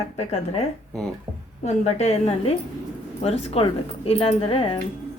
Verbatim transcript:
ಹಾಕ್ಬೇಕಾದ್ರೆ ಒಂದು ಬಟ್ಟೆನಲ್ಲಿ ಒರೆಸ್ಕೊಳ್ಬೇಕು, ಇಲ್ಲಾಂದರೆ